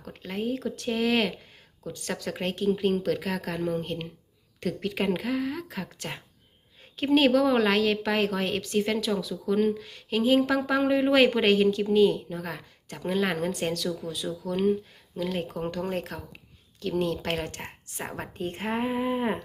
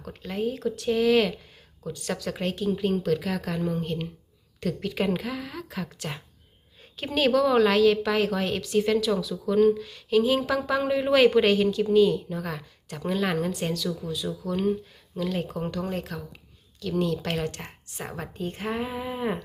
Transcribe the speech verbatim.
กดไลค์กดแชร์กด ซับสไครบ์ กริ๊งๆเปิดค่าการมองเห็นถึกปิดกันค่ะคักจ้ะคลิปนี้บ่เว้าหลายใหญ่ไปขอให้ เอฟ ซี แฟนช่องสุคนเฮงๆปังๆรวยๆผู้ใดเห็นคลิปนี้เนาะค่ะจับเงินล้านเงินแสนสู่ผู้สู่คนเงินไหลกองท้องไหลเข่าคลิปนี้ไปแล้วจ้ะสวัสดีค่ะ